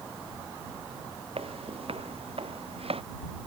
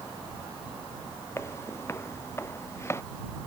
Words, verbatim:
(no speech)